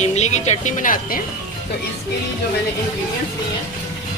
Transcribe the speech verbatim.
इमली की चटनी बनाते हैं, तो इसके लिए जो मैंने इंग्रेडिएंट्स लिए हैं